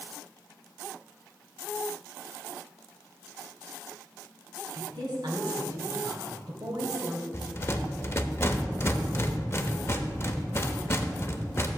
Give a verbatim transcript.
This the boys